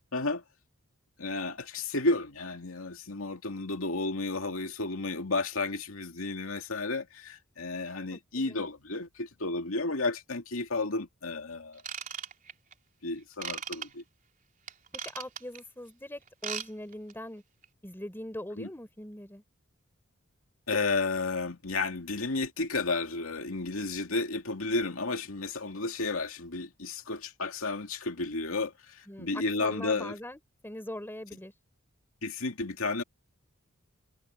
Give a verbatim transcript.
Hı hı. Eee, açıkçası seviyorum, yani, o sinema ortamında da olmayı, o havayı solumayı, o başlangıç müziğini vs. Eee, Çok hani, iyi de güzel. olabiliyor, kötü de olabiliyor ama gerçekten keyif aldığım, eee, bir sanat dalı diyeyim. Peki, alt yazısız direkt orijinalinden izlediğin de oluyor Hı. mu filmleri? Emm, yani, dilim yettiği kadar, eee, İngilizcede yapabilirim ama şimdi mesela onda da şey var, şimdi bir İskoç aksanı çıkabiliyor, Hımm, bir aksanlar İrlanda bazen seni zorlayabilir. Kesinlikle bir tane